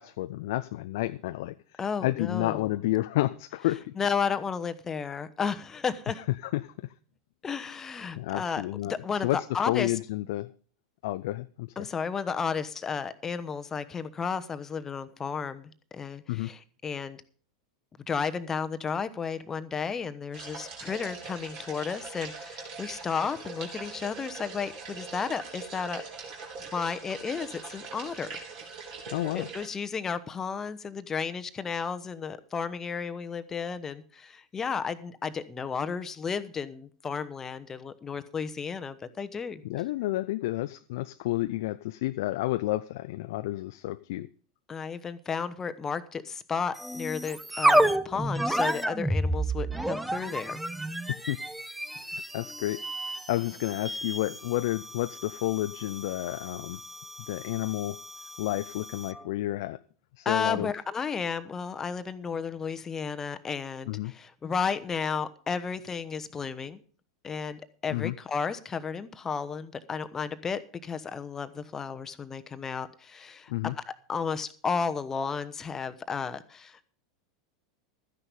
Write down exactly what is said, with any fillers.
for them, and that's my nightmare, like, I Oh, do not no. wanna be around scorpions. No, I don't wanna live there. Uh, Absolutely the not. one So of the what's the oddest foliage in the Oh, go ahead, I'm I'm sorry. sorry, one of the oddest, uh, animals I came across, I was living on a farm, and Mhm. and driving down the driveway one day, and there's this critter coming toward us, and we stop and look at each other, it's like, "Wait, what is that a is that a" "Why, it is, it's an otter." Oh, It wow. was using our ponds and the drainage canals in the farming area we lived in, and yeah, I didn't I didn't know otters lived in farmland in L North Louisiana, but they do. Yeah, I didn't know that either, that's that's cool that you got to see that, I would love that, you know, otters are so cute. I even found where it marked its spot near the, uh, pond so that other animals wouldn't come through there. That's great. I was just gonna ask you what what are what's the foliage in the, um, the animal life looking like where you're at? Is there a Uh, lot of Where I am, well, I live in Northern Louisiana, and Mhm. right now, everything is blooming, and every Mhm. car is covered in pollen, but I don't mind a bit because I love the flowers when they come out. Uh, Mhm. Almost all the lawns have, uh